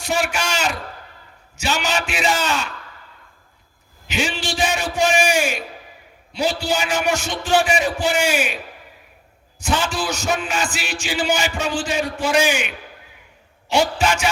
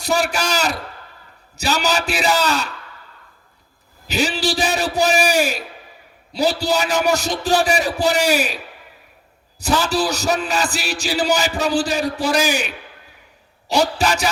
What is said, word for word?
সরকার জামাতিরা হিন্দুদের উপরে, মতুয়া নমশূদ্রদের উপরে, সাধু সন্ন্যাসী চিন্ময় প্রভুদের উপরে অত্যাচার